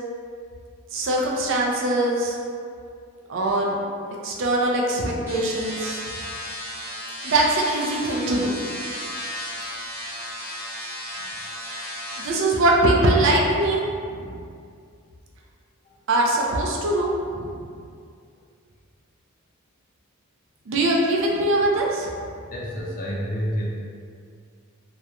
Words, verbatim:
circumstances, or external expectations. That's an easy thing to do. This is what people like me are supposed to do. Do you agree with me over this? Yes, yes, I agree with you.